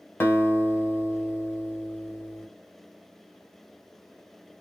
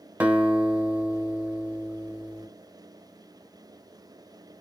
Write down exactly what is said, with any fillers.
(no speech)